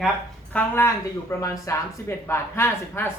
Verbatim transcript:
ครับข้างล่างจะอยู่ประมาณสามสิบเอ็ดบาทห้าสิบห้าส